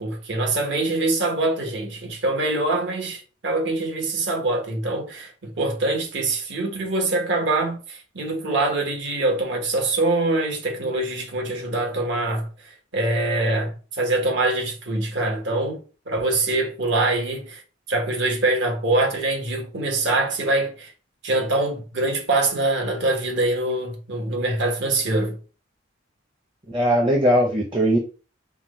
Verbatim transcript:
Porque nossa mente às vezes sabota a gente. A gente quer o melhor, mas acaba que a gente às vezes se sabota. Então, é importante ter esse filtro e você acabar indo para o lado ali de automatizações, tecnologias que vão te ajudar a tomar, é, fazer a tomada de atitude, cara. Então, para você pular aí, já com os dois pés na porta, eu já indico começar, que você vai adiantar um grande passo na, na tua vida aí no, no, no mercado financeiro. Ah, legal, Vitor.